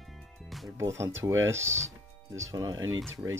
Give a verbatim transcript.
They're both on two S. This one I need to raise